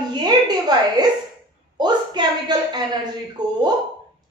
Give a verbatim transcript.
ये डिवाइस उस chemical energy को